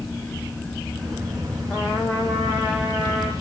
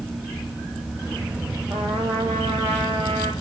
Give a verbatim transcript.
(no speech)